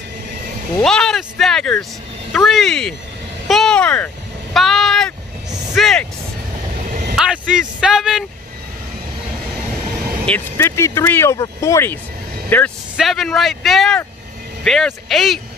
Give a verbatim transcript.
A lot of staggers. Three, four, five, six. I see seven. It's fifty-three over forties. There's seven right there. There's eight